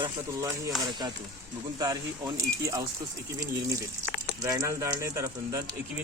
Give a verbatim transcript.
rahmatullahi ve berekatuhu. Bugün tarihi on iki Ağustos iki bin yirmi bir. Vernal Derneği tarafından iki bin